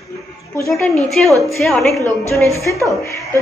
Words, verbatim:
পুজোটা নিচে হচ্ছে, অনেক লোকজন এসছে তো তো